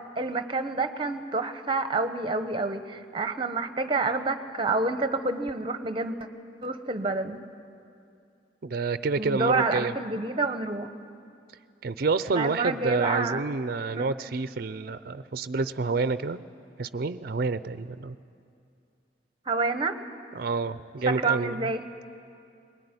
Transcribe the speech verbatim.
المكان ده كان تحفة قوي قوي قوي. احنا محتاجة اخدك او انت تاخدني ونروح بجد وسط البلد، ده كده كده ندور المرة على الجاية. الاماكن الجديدة ونروح. كان في أصلا لا المرة واحد الجاية آه، بقى. عايزين آه، مم. نقعد فيه في ال- آه، في وسط البلد، اسمه هوانا كده. اسمه ايه؟ هوانا تقريبا. اه. هوانا. اه جامد شكله عامل قوي. ازاي؟